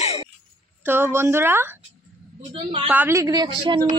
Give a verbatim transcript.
তো বন্ধুরা public reaction